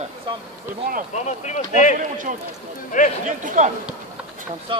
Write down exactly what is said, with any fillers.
Сам, Иванов, двама, трима сте! Един тука! Сам, сам.